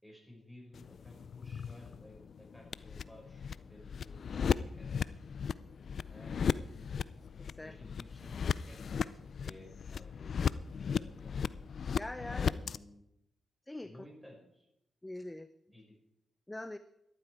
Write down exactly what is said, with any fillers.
Este indivíduo acaba por chegar da, da carta de levados dentro do inquérito. Certo. Já, já. Sim, no entanto, diz, diz. Não, diz.